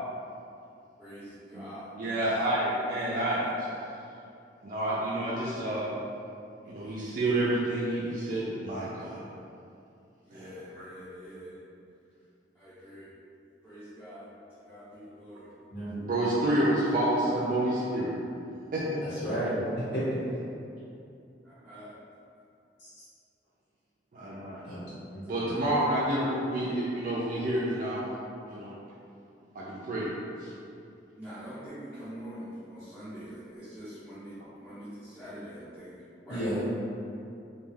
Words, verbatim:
Yeah, I man, I no, I, you know, I just uh, you know, he sealed everything. He he said, "My God." Man. Yeah, right. Yeah, I agree. Praise God. To God be the glory. Bro, it's three of us: Father, Son, Holy Spirit. That's right. Uh, My my. That's Well, tomorrow when I get up, we if you know if we here, then I'll you know I can pray. nah, I don't think we come on on Sundays. It's just Monday, Monday to Saturday, I think. Right? yeah.